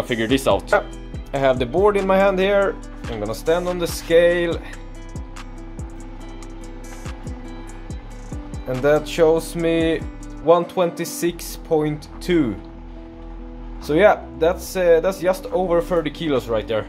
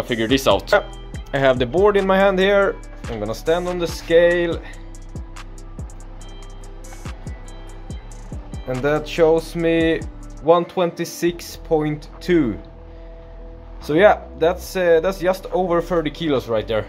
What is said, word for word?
figure this out. I have the board in my hand here. I'm gonna stand on the scale. And that shows me one twenty-six point two. So yeah, that's uh, that's just over thirty kilos right there.